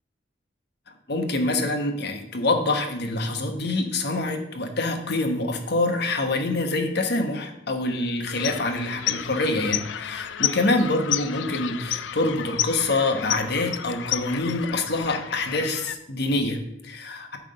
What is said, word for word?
ممكن مثلًا يعني توضّح إن اللحظات دي صنعت وقتها قِيَم وأفكار حوالينا زي التسامح أو الخلاف عن الح الحرية يعني، وكمان برضه ممكن تربط القصة بعادات أو قوانين أصلها أحداث دينية.